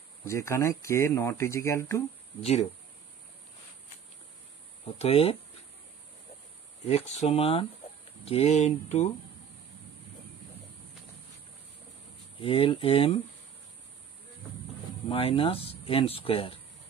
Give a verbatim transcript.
যেখানে কে not is equal two zero. অতএব x সমান কে into L M minus N square.